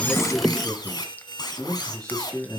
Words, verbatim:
Let's get it open. What is this?